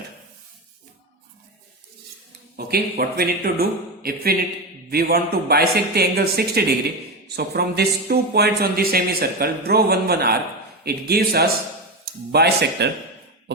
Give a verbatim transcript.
Okay, what we need to do, if we need, we want to bisect the angle sixty degree. So from these two points on the semicircle, draw one one arc. It gives us bisector.